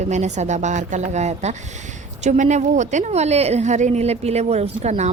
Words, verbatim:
मैंने सदाबहार का लगाया था, जो मैंने वो होते ना वाले हरे नीले पीले, वो उसका नाम